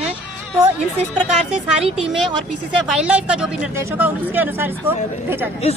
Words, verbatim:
हैं। तो इस इस प्रकार से सारी टीमें और पीसीसीआई वाइल्ड लाइफ का जो भी निर्देश होगा उसके अनुसार इसको भेजा जाए।